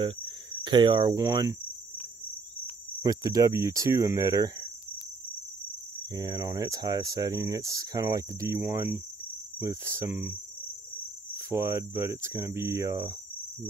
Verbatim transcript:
the K R one with the W two emitter, and on its highest setting it's kind of like the D one with some flood, but it's going to be uh,